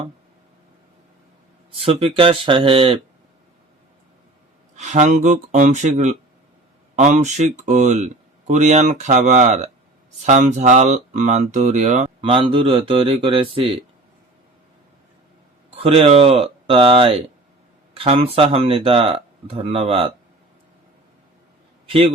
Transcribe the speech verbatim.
সুপিকা সাহেব, হাঙ্গুক অমশিক উল, কোরিয়ান খাবার, সামঝাল মান্দুরীয় মান্দুরীয় তৈরি করেছি। খুরেও তাই, খামসাহামনিদা, ধন্যবাদ।